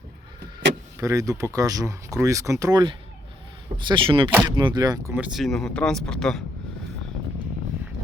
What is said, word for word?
Перейду, покажу круїз-контроль. Все, що необхідно для комерційного транспорту.